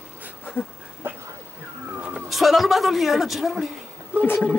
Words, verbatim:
Suena lumado lì, la generale.